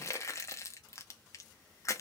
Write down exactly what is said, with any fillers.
(no speech)